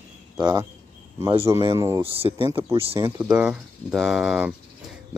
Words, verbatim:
tá? Mais ou menos setenta por cento da, da,